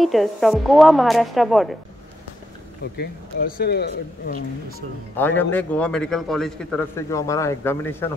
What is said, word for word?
meters from Goa-Maharashtra border. Okay sir, आज हमने Goa medical college की तरफ से जो हमारा एग्जामिनेशन